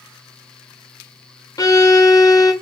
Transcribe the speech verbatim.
(no speech)